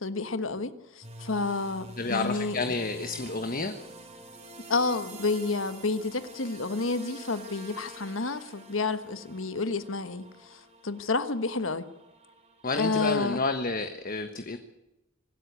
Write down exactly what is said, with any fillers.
تطبيق حلو أوي، ف ده بيعرّفِك يعني يعني اسم الأغنية؟ آه، بي بيdetect الأغنية دي، فبيبحث عنها، فبيعرف اس بيقول لي اسمها إيه. طب بصراحة تطبيق حلو أوي. وهل أنتِ بقى من آآ النوع اللي آآ بتبقي